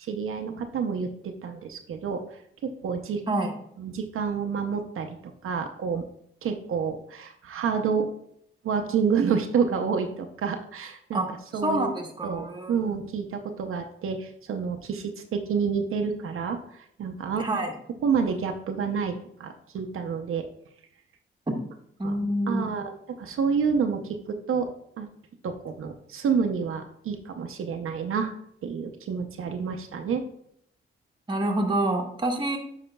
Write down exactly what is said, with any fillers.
知り合いの方も言ってたんですけど、結構じはい。時間を守ったりとか、こう結構ハードワーキングの人が多いとか、なんかあ、そういうそうなんですか。ことを、うん、聞いたことがあって、その気質的に似てるから、なんかあ、はい。ここまでギャップがないとか聞いたので、うーあん。あー、なんかそういうのも聞くと、あ、ちょっとこの住むにはいいかもしれないなっていう気持ちありましたね。なるほど。私、